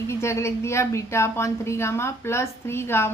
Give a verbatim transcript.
की जगह लिख दिया beta upon three gamma plus three gamma